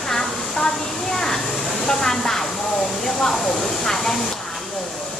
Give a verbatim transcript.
ตอนนี้เนี่ยประมาณบ่ายโมงเรียกว่าโอ้โหลูกค้าแน่นร้านเลย